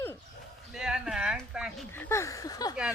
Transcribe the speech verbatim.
เรียนหางแต่ง